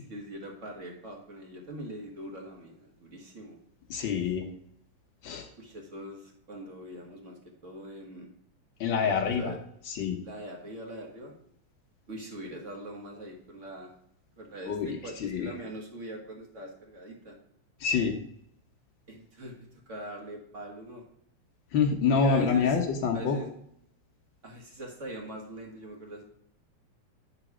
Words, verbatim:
Sì, sì, rappare e Falcon, io te me le dura la mía, durísimo. Sí. Uy, eso es cuando íbamos más que todo en, En la de o sea, arriba, sí. la de arriba, la de arriba. Uy, subir esas lomas ahí con la, con la de este, Uy, igual que es que la mía sí. no subía cuando estaba descargadita. Sí. Entonces me toca darle palo, ¿no? Y a No, la mía veces, eso a veces, tampoco. a veces hasta iba más lento, yo me acuerdo